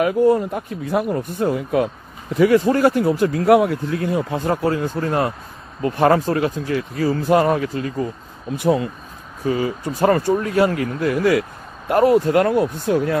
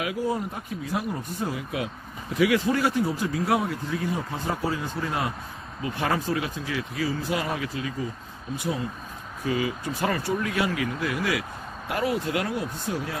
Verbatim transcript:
말고는 딱히 이상한 건 없었어요. 그러니까 되게 소리 같은 게 엄청 민감하게 들리긴 해요. 바스락거리는 소리나 뭐 바람 소리 같은 게 되게 음산하게 들리고 엄청 그 좀 사람을 쫄리게 하는 게 있는데, 근데 따로 대단한 건 없었어요. 그냥